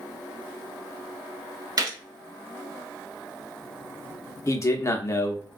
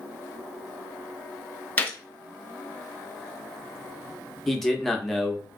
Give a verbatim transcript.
He did not know